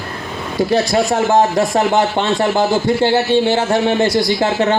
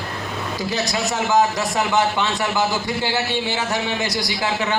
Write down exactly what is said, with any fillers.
तो क्या छः साल बाद, दस साल बाद, पाँच साल बाद वो फिर कहेगा कि ये मेरा धर्म है, मैं इसे स्वीकार कर रहा हूँ?